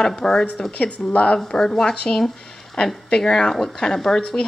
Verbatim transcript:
of birds. The kids love bird watching and figuring out what kind of birds we